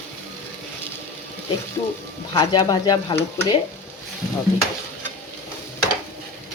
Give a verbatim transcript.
একটু ভাজা ভাজা ভালো করে হবে।